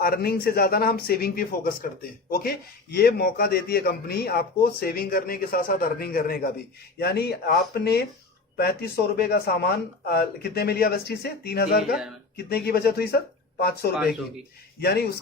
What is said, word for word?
Earning से ज्यादा ना हम सेविंग पे फोकस करते हैं। ओके, ये मौका देती है कंपनी आपको सेविंग करने के साथ साथ अर्निंग करने का भी। यानी आपने पैंतीस सौ रुपए का सामान आ, कितने में लिया वेस्टी से? तीन हजार का। कितने की बचत हुई सर? पांच सौ रुपए की। यानी